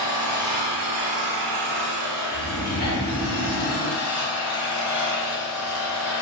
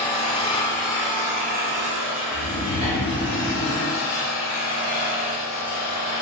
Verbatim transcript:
(no speech)